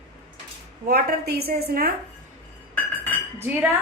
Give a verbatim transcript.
water తీసేసిన జీరా